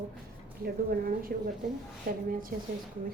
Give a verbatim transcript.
लड्डू बनाना शुरू करते हैं। पहले मैं अच्छे से इसको